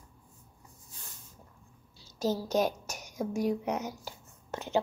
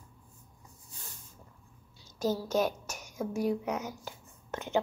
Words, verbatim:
Didn't get a blue band. Put it up.